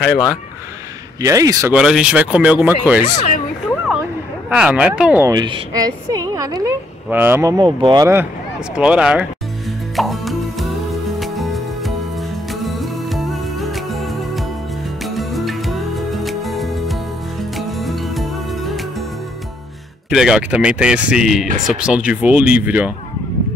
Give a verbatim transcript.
Vai lá. E é isso, agora a gente vai comer alguma Sei coisa. Não, é muito longe. Ah, não é tão longe. É sim, olha ali. Vamos, amor, bora explorar. Que legal que também tem esse, essa opção de voo livre, ó.